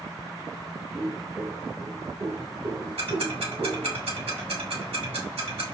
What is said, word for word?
(no speech)